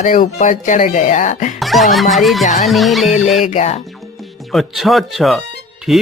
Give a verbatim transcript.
अरे ऊपर चढ़ गया तो हमारी जान ही ले लेगा। अच्छा अच्छा